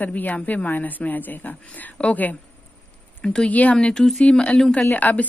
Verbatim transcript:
भी यहाँ पे माइनस में आ जाएगा। ओके, तो ये हमने टू सी मालूम कर लिया। अब